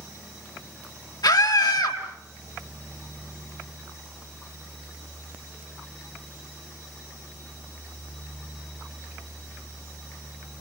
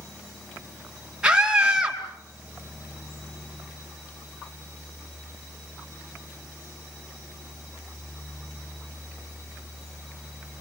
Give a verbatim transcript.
(no speech)